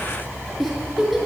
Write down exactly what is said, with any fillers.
(no speech)